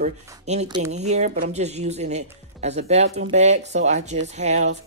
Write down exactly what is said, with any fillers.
anything in here, but I'm just using it as a bathroom bag. So I just have